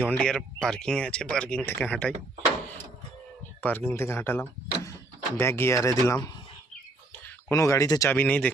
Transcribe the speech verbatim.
জন্ডিয়ার parking আছে, parking থেকে হাঁটাই, parking থেকে হাঁটালাম, ব্যাগ গিয়ারে দিলাম। কোনো গাড়িতে চাবি নেই।